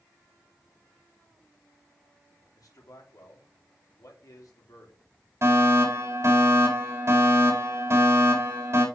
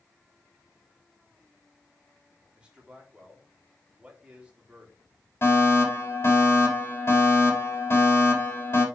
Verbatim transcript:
Mister Blackwell, what is the verdict?